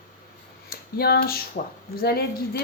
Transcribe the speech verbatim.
Il y a un choix. Vous allez être guidé